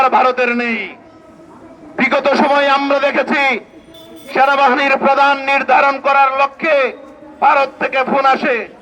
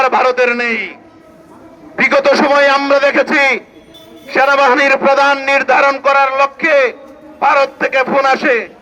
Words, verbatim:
ভারতের নেই। বিগত সময়ে আমরা দেখেছি সেনাবাহিনীর প্রধান নির্ধারণ করার লক্ষ্যে ভারত থেকে ফোন আসে।